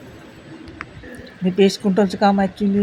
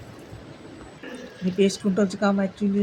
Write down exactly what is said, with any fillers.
निपेश कुंटलचं काम ॲक्च्युली